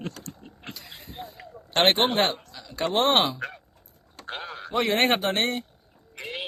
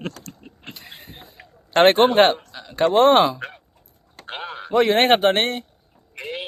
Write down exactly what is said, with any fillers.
อะไรกุ้มครับครับว่าว่าอยู่ไหนครับตอนนี้